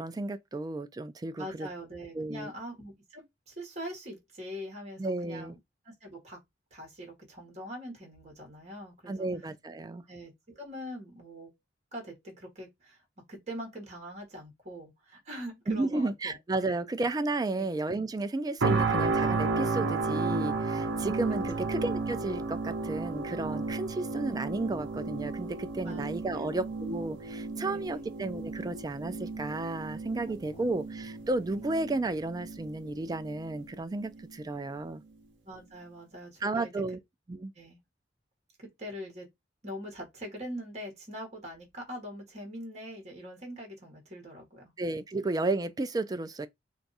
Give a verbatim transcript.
그런 생각도 좀 들고 그랬 맞아요. 네. 그냥 네. '아 뭐 실 실수할 수 있지.' 하면서 네. 그냥 사실 뭐 박 다시 이렇게 정정하면 되는 거잖아요. 아 그래서 네 맞아요. 네 지금은 뭐가 됐든 그렇게 막 그때만큼 당황하지 않고 그런 것 같아요. 맞아요. 그게 네. 하나의 여행 중에 생길 수 있는 그냥 작은 에피소드지 지금은 그렇게 크게 그쵸. 느껴질 것 같은 그런 큰 실수는 아닌 것 같거든요. 근데 그때는 나이가 맞아요. 어렸고 처음이었기 네네. 때문에 그러지 않았을까 생각이 맞아요. 되고 또 누구에게나 일어날 수 있는 일이라는 그런 생각도 들어요. 맞아요, 맞아요. 제가 이제 아마도 그 음. 네. 그때를 이제 너무 자책을 했는데 지나고 나니까 '아 너무 재밌네.' 이제 이런 생각이 정말 들더라고요. 네. 그리고 여행 에피소드로서